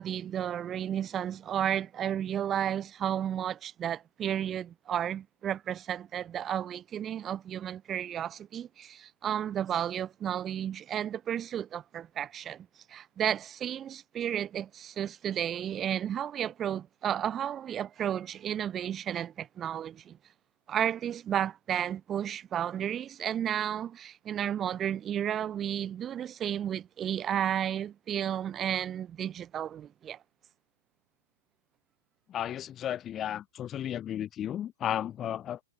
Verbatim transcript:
studied the Renaissance art, I realized how much that period art represented the awakening of human curiosity, um, the value of knowledge, and the pursuit of perfection. That same spirit exists today in how we approach uh, how we approach innovation and technology. Artists back then pushed boundaries, and now in our modern era, we do the same with A I, film, and digital media. Uh, yes, exactly. I totally agree with you. Um, uh, uh,